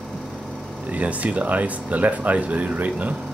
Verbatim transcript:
You can see the eyes, the left eye is very red now.